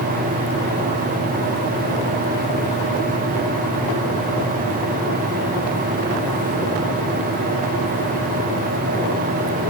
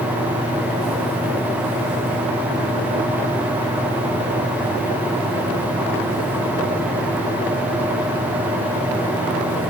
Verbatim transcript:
(no speech)